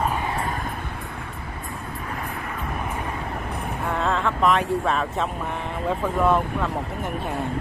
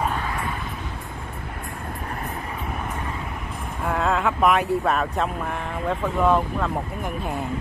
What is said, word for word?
À, Hotpoint đi vào trong uh, Wells Fargo cũng là một cái ngân hàng